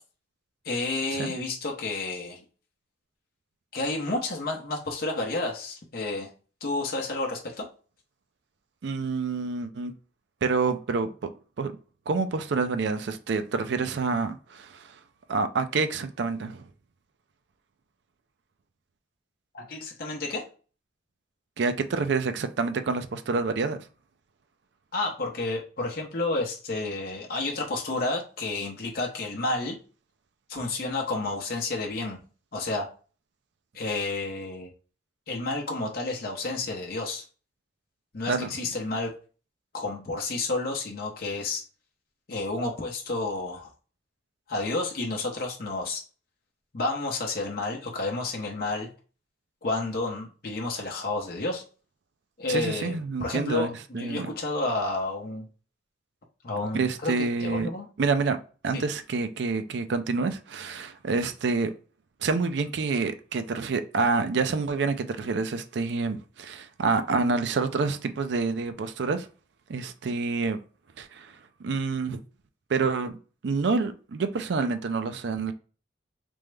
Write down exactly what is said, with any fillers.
Sí, he visto que, que hay muchas más, más posturas variadas. Eh, ¿tú sabes algo al respecto? Mm, pero, pero, po- po- ¿cómo posturas variadas? Este, ¿te refieres a, a, a qué exactamente? ¿Aquí exactamente qué? ¿Qué, a qué te refieres exactamente con las posturas variadas? Ah, porque, por ejemplo, este, hay otra postura que implica que el mal funciona como ausencia de bien. O sea, eh, el mal como tal es la ausencia de Dios. No es que Claro. exista el mal con, por sí solo, sino que es eh, un opuesto a Dios y nosotros nos vamos hacia el mal o caemos en el mal cuando vivimos alejados de Dios. Sí, sí, sí, Eh, por entiendo. ejemplo, yo, Este, yo he escuchado a un, a un, creo que este, teólogo. mira, mira, Sí. antes que, que, que continúes, este, sé muy bien que, que te refieres, a, ya sé muy bien a qué te refieres, este, a, a analizar otros tipos de, de posturas, este, mm, pero no, yo personalmente no lo sé.